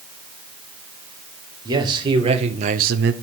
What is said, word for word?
Yes, he recognized them in